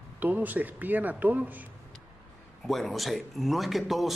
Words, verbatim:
¿Todos se espían a todos? Bueno, José, no es que todos